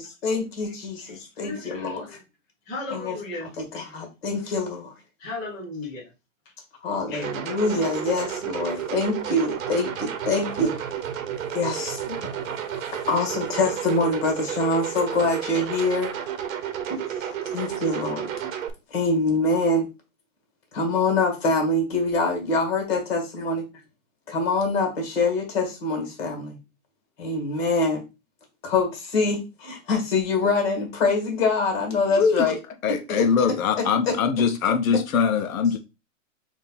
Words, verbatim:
Thank you, Jesus. Thank you, Lord. Hallelujah. Oh, Father God. Thank you, Lord. Hallelujah. Hallelujah. Yes, Lord. Thank you. Thank you. Thank you. Yes. Awesome testimony, Brother Sean. I'm so glad you're here. Thank you, Lord. Amen. Come on up, family. Give y'all y'all heard that testimony. Come on up and share your testimonies, family. Amen. Coach C, I see you running. Praise God. I know that's right. Hey, hey look, I, I'm I'm just I'm just trying to I'm just